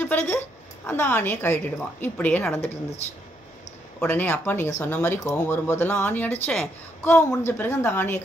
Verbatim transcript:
பிறகு அந்த ஆணியை கழட்டிடுவான். இப்படியே நடந்துட்டு இருந்துச்சு. உடனே அப்பா நீங்கள் சொன்ன மாதிரி கோவம் வரும்போதெல்லாம் ஆணி அடித்தேன், கோவம் முடிஞ்ச பிறகு அந்த ஆணியை